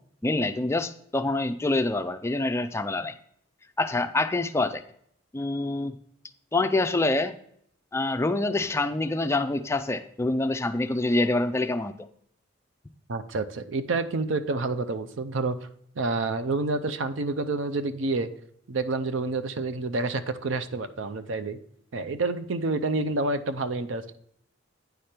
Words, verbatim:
মিল নাই, তুমি জাস্ট তখন ওই চলে যেতে পারবা, এই জন্য এটা ঝামেলা নাই। আচ্ছা, আরেকটা জিনিস করা যায়, তোমার কি আসলে রবীন্দ্রনাথের শান্তিনিকেতন জানার কোনো ইচ্ছা আছে? রবীন্দ্রনাথের শান্তিনিকেতন যদি যেতে পারেন তাহলে কেমন হতো? আচ্ছা আচ্ছা, এটা কিন্তু একটা ভালো কথা বলছো। ধরো আহ রবীন্দ্রনাথের শান্তিনিকেতনে যদি গিয়ে দেখলাম যে রবীন্দ্রনাথের সাথে কিন্তু দেখা সাক্ষাৎ করে আসতে পারতাম আমরা চাইলে। হ্যাঁ, এটার কিন্তু এটা নিয়ে কিন্তু আমার একটা ভালো ইন্টারেস্ট